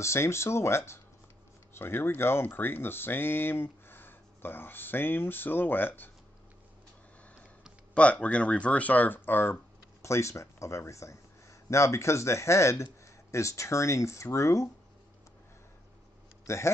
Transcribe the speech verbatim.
the same silhouette. So here we go. I'm creating the same, the same silhouette. But we're going to reverse our, our placement of everything. Now, because the head is turning through, the head